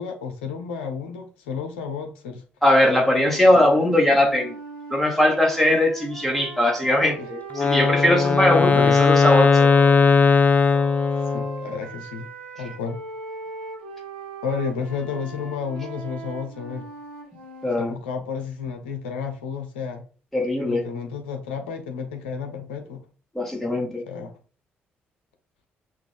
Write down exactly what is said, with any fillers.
O ser un vagabundo que solo usa boxers. A ver, la apariencia de vagabundo ya la tengo. No me falta ser exhibicionista, básicamente. Así que yo prefiero ser un vagabundo que solo usa boxers. Sí, la verdad es que sí, tal cual. A ver, yo prefiero también ser un vagabundo que solo usa boxers, ¿ves? Ser Ah, buscado por asesinato y estar a la fuga, o sea, en este terrible, momento te atrapa y te mete en cadena perpetua. O básicamente. sea,